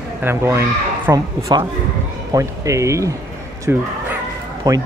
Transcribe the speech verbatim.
and I'm going from Ufa, point A, to point